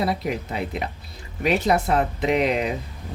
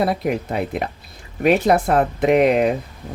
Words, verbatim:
ಚೆನ್ನಾಗಿ ಕೇಳ್ತಾ ಇದ್ದೀರಾ. ವೆಯ್ಟ್ ಲಾಸ್ ಆದರೆ